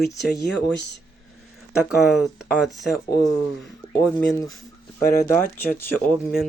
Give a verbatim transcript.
Є ось така, а це о, обмін передача чи обмін